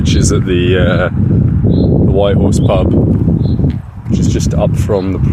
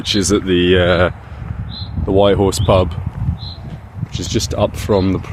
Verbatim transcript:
which is at the, uh, the White Horse pub, which is just up from the